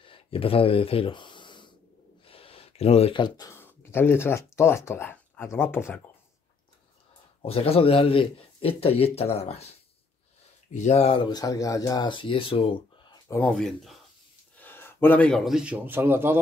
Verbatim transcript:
y empezar de cero. Que no lo descarto. Quitarle todas, todas. A tomar por saco. O si acaso de darle esta y esta nada más. Y ya lo que salga, ya si eso lo vamos viendo. Bueno amigos, lo dicho, un saludo a todos.